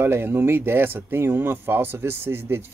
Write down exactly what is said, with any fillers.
Olha aí, no meio dessa tem uma falsa, vê se vocês identificam.